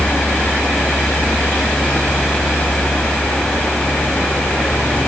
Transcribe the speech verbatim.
(no speech)